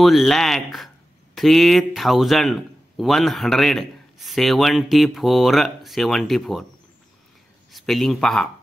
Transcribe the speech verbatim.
lakh three thousand one hundred seventy four seventy four. Spelling पहा.